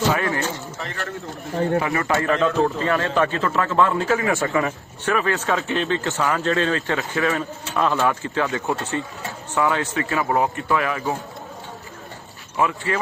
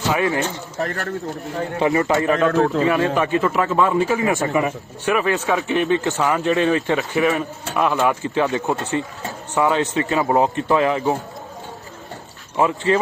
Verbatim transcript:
ਆਏ ਨੇ ਤੁਹਾਨੂੰ ਟਾਈ ਰਾਡਾਂ ਤੋੜਤੀਆਂ ਨੇ ਤਾਂ ਕਿ ਇੱਥੋਂ ਟਰੱਕ ਬਾਹਰ ਨਿਕਲ ਹੀ ਨਾ ਸਕਣ। ਸਿਰਫ ਇਸ ਕਰਕੇ ਵੀ ਕਿਸਾਨ ਜਿਹੜੇ ਨੇ ਇੱਥੇ ਰੱਖੇ ਰਹੇ ਨੇ ਆਹ ਹਾਲਾਤ ਕੀਤੇ ਆ ਦੇਖੋ ਤੁਸੀਂ, ਸਾਰਾ ਇਸ ਤਰੀਕੇ ਨਾਲ ਬਲੌਕ ਕੀਤਾ ਹੋਇਆ ਅੱਗੋਂ ਔਰ